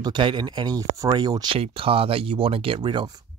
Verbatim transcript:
duplicate in any free or cheap car that you want to get rid of.